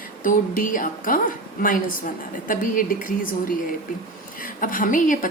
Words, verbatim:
तो डी आपका minus one आ रहा है, तभी ये डिक्रीज हो रही है एपी। अब हमें ये